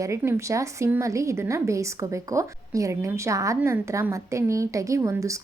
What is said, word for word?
ಎರಡು ನಿಮಿಷ ಸಿಮ್ಮಲ್ಲಿ ಇದನ್ನು ಬೇಯಿಸ್ಕೋಬೇಕು. ಎರಡು ನಿಮಿಷ ಆದ ನಂತರ ಮತ್ತೆ ನೀಟಾಗಿ ಹೊಂದಿಸ್ಕೊ